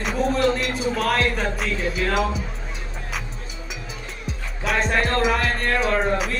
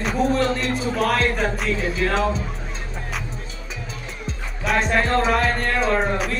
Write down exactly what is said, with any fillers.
Who will need to buy that ticket, you know? Guys, I know Ryanair or uh, we